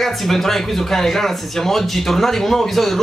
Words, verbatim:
Ragazzi, bentornati qui sul canale Granaz, siamo oggi tornati con un nuovo episodio